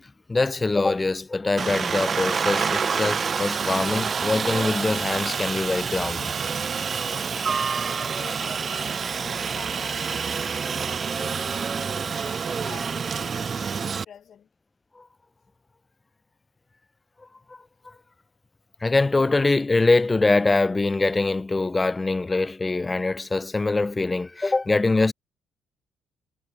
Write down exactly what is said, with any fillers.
That's hilarious, but I bet the process itself was calming. Working with your hands can be very grounding. Present. I can totally relate to that. I've been getting into gardening lately, and it's a similar feeling. Getting your